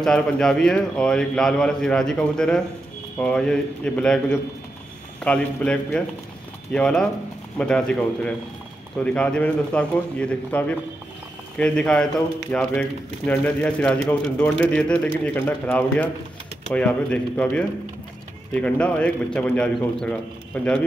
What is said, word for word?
चार पंजाबी है और एक लाल वाला सिराजी कबूतर है और ये ये ब्लैक जो काली ब्लैक है ये वाला मद्रासी कबूतर है। तो दिखा दिया मैंने दोस्तों आपको, ये देखिए तो आप ये केज दिखा देता हूँ। यहाँ पे इसने अंडे दिया, सिराजी कबूतर दो अंडे दिए थे लेकिन एक अंडा ख़राब हो गया। और यहाँ पे देखिए तो आप ये एक अंडा और एक बच्चा पंजाबी कबूतर का। पंजाबी